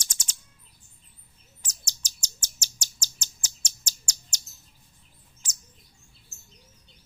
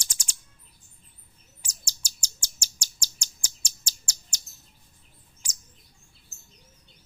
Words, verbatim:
(no speech)